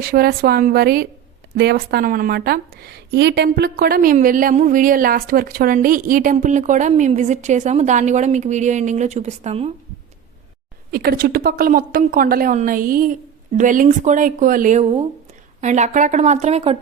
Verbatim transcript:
వెంకటేశ్వర స్వామివారి దేవస్థానం అన్నమాట. ఈ టెంపుల్కి కూడా మేము వెళ్ళాము. వీడియో లాస్ట్ వరకు చూడండి. ఈ టెంపుల్ని కూడా మేము విజిట్ చేసాము. దాన్ని కూడా మీకు వీడియో ఎండింగ్లో చూపిస్తాము. ఇక్కడ చుట్టుపక్కల మొత్తం కొండలే ఉన్నాయి. డ్వెల్లింగ్స్ కూడా ఎక్కువ లేవు. అండ్ అక్కడక్కడ మాత్రమే కట్టు